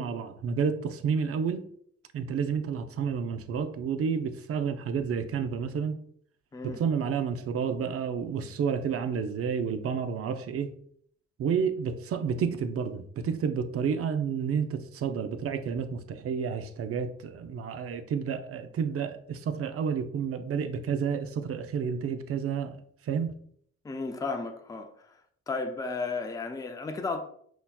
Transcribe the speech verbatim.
مع بعض. مجال التصميم الاول، انت لازم انت اللي هتصمم المنشورات، ودي بتستخدم حاجات زي كانفا مثلا، مم. بتصمم عليها منشورات بقى، والصور هتبقى عامله ازاي والبانر وما اعرفش ايه. وبتكتب برضه، بتكتب بالطريقه ان انت تتصدر، بتراعي كلمات مفتاحيه، هاشتاجات، مع تبدا تبدا السطر الاول يكون بادئ بكذا، السطر الاخير ينتهي بكذا، فاهم؟ امم فاهمك اه. طيب آه، يعني انا كده